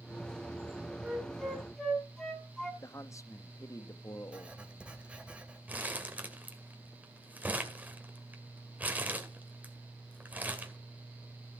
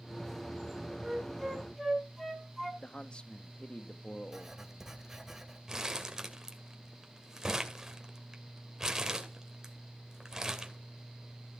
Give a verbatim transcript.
The huntsman pitied the poor old woman.